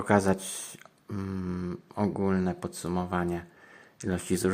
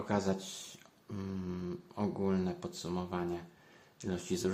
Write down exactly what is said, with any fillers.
pokazać mm, ogólne podsumowanie ilości zużytych